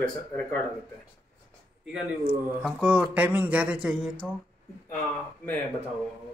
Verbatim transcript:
Record आते हैं ठीक है। हमको टाइमिंग ज़्यादा चाहिए तो आ, मैं बताऊँगा।